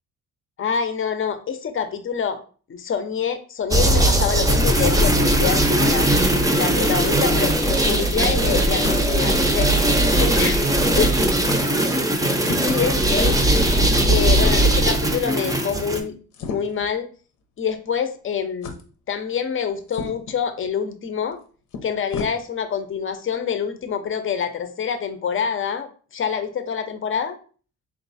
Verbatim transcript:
Ay, no, no, ese capítulo soñé, soñé que me pasaba lo mismo que decía Silvia, la la única probabilidad es que decía eh, bueno, ese capítulo me dejó muy, muy mal. Y después em, también me gustó mucho el último, que en realidad es una continuación del último, creo que de la tercera temporada. ¿Ya la viste toda la temporada?